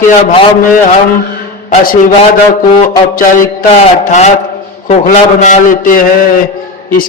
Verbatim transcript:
के अभाव में हम आशीर्वाद को औपचारिकता अर्थात खोखला बना लेते हैं।